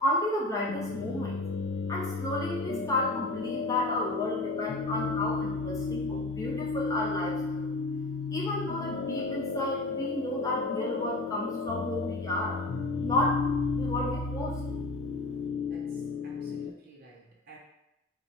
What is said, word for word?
only the brightest moments. And slowly we start to believe that our world depends on how interesting or beautiful our lives are. Even though that deep inside we know that real worth comes from who we are, not what we post. That's absolutely right.